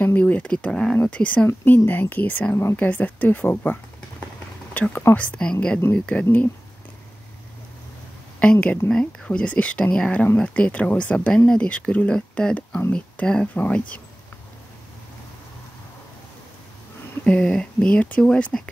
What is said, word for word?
semmi újat kitalálnod, hiszen minden készen van kezdettől fogva. Csak azt engedd működni. Engedd meg, hogy az isteni áramlat létrehozza benned és körülötted, amit te vagy. Ö, miért jó ez nekünk?